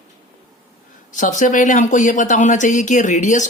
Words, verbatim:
सबसे पहले हमको ये पता होना चाहिए कि रेडियस